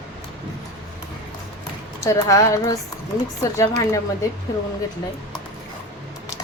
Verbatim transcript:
तर हा रस मिक्सरच्या भांड्यामध्ये फिरवून घेतलाय.